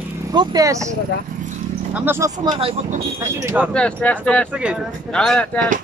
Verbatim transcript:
খুব টেস্ট আমরা সব সময় খাই প্রত্যেকদিন টেস্ট টেস্ট টেস্ট